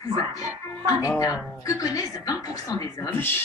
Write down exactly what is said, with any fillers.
pouvoir. En État que connaissent vingt pour cent des hommes,